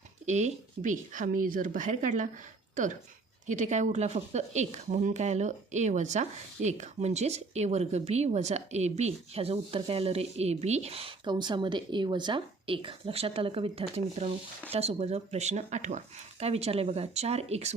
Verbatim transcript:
A B हा मी जर बाहेर काढला तर इथे काय उरला फक्त एक, म्हणून काय आलं ए वजा एक म्हणजेच ए वर्ग बी वजा ए बी ह्याचं उत्तर काय आलं रे ए बी कंसामध्ये ए वजा एक. लक्षात आलं का विद्यार्थी मित्रांनो? त्यासोबत प्रश्न आठवा काय विचारलं बघा, चार एक्स